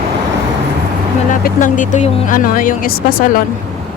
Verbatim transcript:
Malapit lang dito yung ano, yung spa salon.